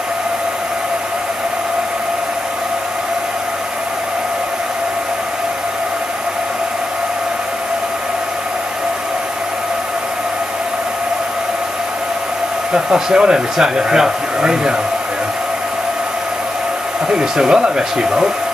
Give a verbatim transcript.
That passed it on every time, you have to, yeah. I think they've still got that rescue boat.